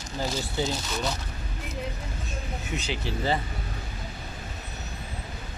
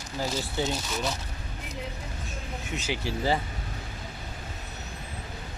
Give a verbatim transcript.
Şuna göstereyim şöyle. Şu şekilde.